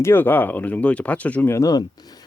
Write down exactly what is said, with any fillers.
기어가 어느 정도 이제 받쳐주면은